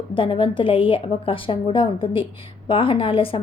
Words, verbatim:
ధనవంతులయ్యే అవకాశం కూడా ఉంటుంది. వాహనాల